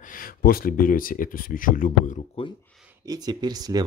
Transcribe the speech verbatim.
После берете эту свечу любой рукой и теперь слева